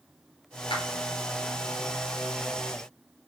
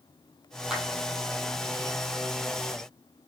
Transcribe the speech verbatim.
(no speech)